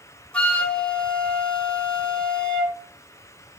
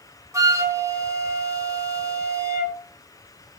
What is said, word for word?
(no speech)